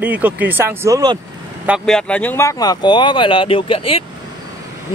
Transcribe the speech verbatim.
đi cực kỳ sang sướng luôn. Đặc biệt là những bác mà có gọi là điều kiện ít